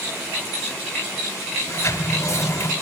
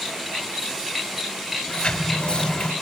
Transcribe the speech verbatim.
(no speech)